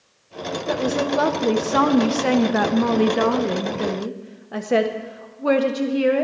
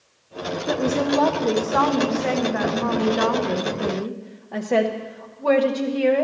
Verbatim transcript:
"That was a lovely song you sang about Molly Darling, Billy," I said. "Where did you hear it?"